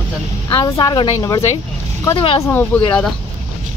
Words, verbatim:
आज चार घन्टा हिँड्नुपर्छ है कति बेलासम्म पुगेर त